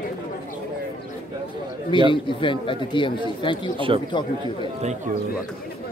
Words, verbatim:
meeting yeah. event at the D M C. Thank you. I sure. will be talking with you again. Thank you. You're welcome.